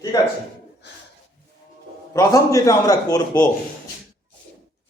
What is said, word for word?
ঠিক আছে, প্রথম যেটা আমরা করব